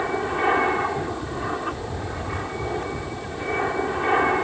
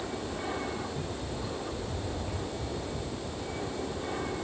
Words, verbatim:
(no speech)